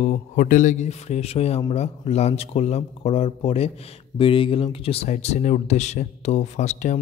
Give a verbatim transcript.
তো হোটেলে গিয়ে ফ্রেশ হয়ে আমরা লাঞ্চ করলাম, করার পরে বেরিয়ে গেলাম কিছু সাইট সিনের উদ্দেশ্যে। তো ফার্স্টে